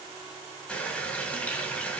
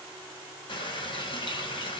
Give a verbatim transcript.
(no speech)